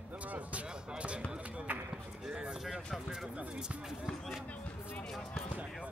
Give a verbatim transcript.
Yeah, check it out, check it out.